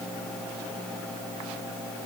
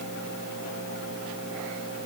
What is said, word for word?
(no speech)